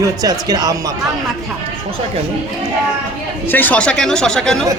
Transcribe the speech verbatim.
হচ্ছে আজকের আম মাখা। আম মাখা। শশা কেন? সেই শশা কেন? শশা কেন?